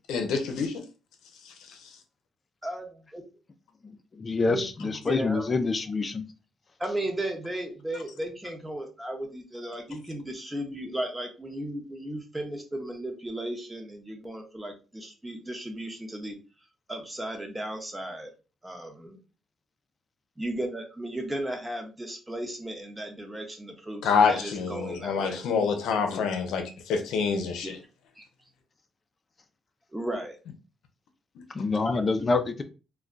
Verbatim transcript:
And distribution? Uh, yes, displacement yeah. is in distribution. I mean, they they they they can coincide with each other. Like you can distribute, like like when you when you finish the manipulation and you're going for like distribute distribution to the upside or downside. Um, you're gonna, I mean, you're gonna have displacement in that direction to prove that it's going. On like smaller time frames, like fifteens and shit. Right. No, it doesn't have to.